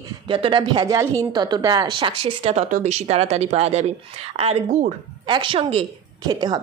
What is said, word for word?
যতটা ভেজালহীন ততটা সাকসেসটা তত বেশি তাড়াতাড়ি পাওয়া যাবে। আর গুড় একসঙ্গে খেতে হবে।